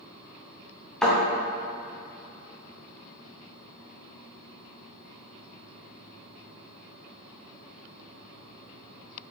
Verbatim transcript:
(no speech)